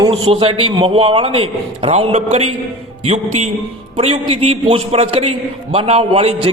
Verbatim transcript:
society મહુવાવાળાને round up કરી યુક્તિ પ્રયુક્તિથી પૂછપરછ કરી બનાવવાળી